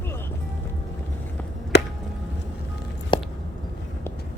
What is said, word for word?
(no speech)